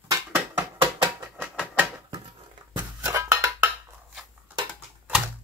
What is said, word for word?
(no speech)